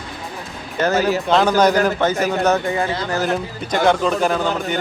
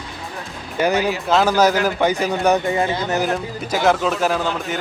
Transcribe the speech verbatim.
ഏതെങ്കിലും കാണുന്ന ഏതെങ്കിലും പൈസ ഒന്നും ഇല്ലാതെ കൈകാണിക്കുന്ന ഏതെങ്കിലും പിച്ചക്കാർക്ക് കൊടുക്കാനാണ് നമ്മൾ തീരുമാനം.